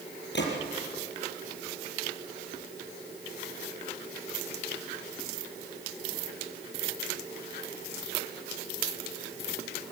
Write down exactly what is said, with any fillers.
(no speech)